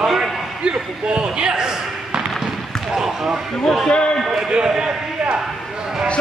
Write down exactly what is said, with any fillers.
All right, beautiful ball. Yes. Oh, uh,